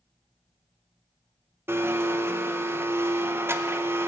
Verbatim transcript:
(no speech)